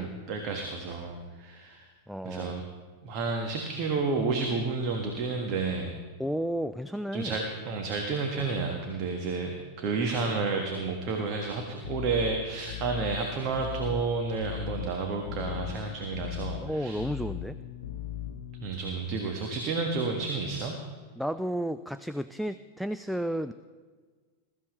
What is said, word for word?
뺄까 싶어서. 그래서 어. 한 십 킬로미터 오십오 분 정도 뛰는데 오, 괜찮네. 좀 잘, 어, 잘 뛰는 편이야. 근데 이제 그 이상을 좀 목표로 해서 하프, 올해 안에 하프 마라톤을 한번 나가볼까 생각 중이라서. 오, 너무 좋은데? 음, 좀 뛰고 있어. 혹시 뛰는 쪽은 취미 있어? 나도 같이 그 티, 테니스